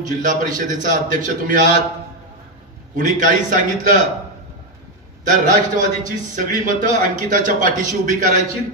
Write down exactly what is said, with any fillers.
जिल्हा परिषदेचा अध्यक्ष तुम्ही आहात. कुणी काही सांगितलं तर राष्ट्रवादीची सगळी मतं अंकिताच्या पाठीशी उभी करायची.